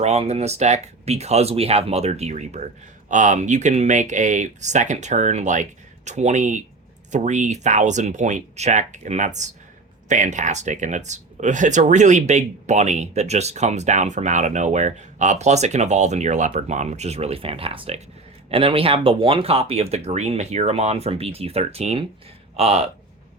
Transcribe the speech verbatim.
strong in this deck because we have Mother D Reaper. Um, you can make a second turn like twenty-three thousand point check, and that's fantastic. And it's it's a really big bunny that just comes down from out of nowhere. Uh, plus, it can evolve into your Leopardmon, which is really fantastic. And then we have the one copy of the green Mahiramon from B T thirteen. Uh,